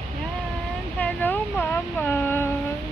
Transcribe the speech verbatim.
Yan. Hello, Mama.